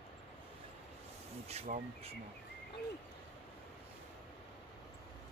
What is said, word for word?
Mit Schlamm geschmeckt.